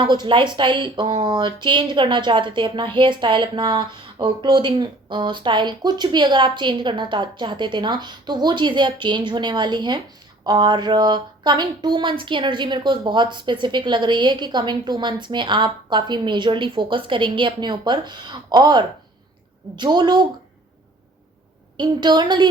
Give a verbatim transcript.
कुछ lifestyle change करना चाहते थे, अपना हेयर स्टाइल, अपना क्लोथिंग स्टाइल, कुछ भी अगर आप चेंज करना चाहते थे ना, तो वो चीज़ें अब चेंज होने वाली हैं। और कमिंग टू मंथ्स की एनर्जी मेरे को बहुत स्पेसिफिक लग रही है कि कमिंग टू मंथ्स में आप काफ़ी मेजरली फोकस करेंगे अपने ऊपर। और जो लोग इंटरनली